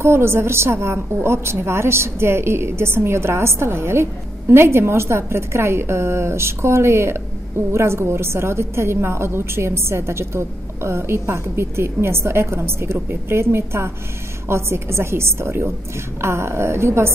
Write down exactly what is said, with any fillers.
Školu završavam u općini Vareš gdje, gdje sam i odrastala, jeli? Negdje možda pred kraj e, škole u razgovoru sa roditeljima odlučujem se da će to e, ipak biti mjesto ekonomske grupe predmeta, odsjek za historiju. A ljubav